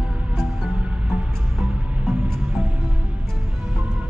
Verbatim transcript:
(no speech)